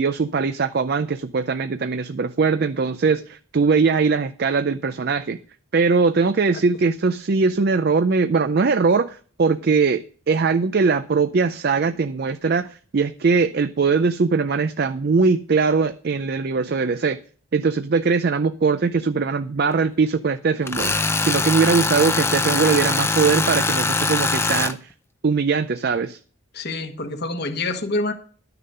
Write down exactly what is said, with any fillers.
dio su paliza a Aquaman, que supuestamente también es súper fuerte, entonces tú veías ahí las escalas del personaje. Pero tengo que decir que esto sí es un error, me... bueno, no es error porque es algo que la propia saga te muestra y es que el poder de Superman está muy claro en el universo de D C. Entonces tú te crees en ambos cortes que Superman barra el piso con Steppenwolf, sino que me hubiera gustado que Steppenwolf le diera más poder para que no fuese como que tan humillante, ¿sabes? Sí, porque fue como llega Superman